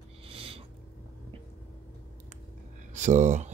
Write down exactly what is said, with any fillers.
So